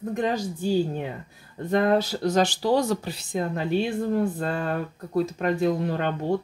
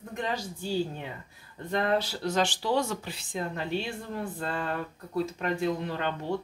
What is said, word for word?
награждение. За, за что? За профессионализм, за какую-то проделанную работу.